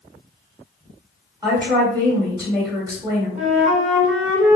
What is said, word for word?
I've tried vainly to make her explain it.